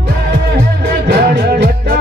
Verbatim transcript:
(no speech)